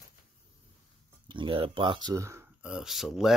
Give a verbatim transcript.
I got a box of, of Select.